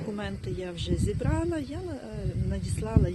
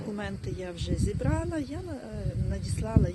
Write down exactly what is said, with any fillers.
Документи я вже зібрала, я надіслала